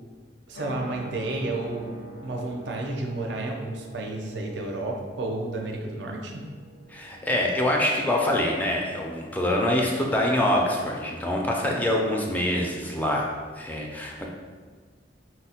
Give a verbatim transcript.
sei lá, uma ideia ou uma vontade de morar em alguns países aí da Europa ou da América do Norte? É, eu acho que, igual eu falei, né? O plano é estudar em Oxford, então eu passaria alguns meses lá. É,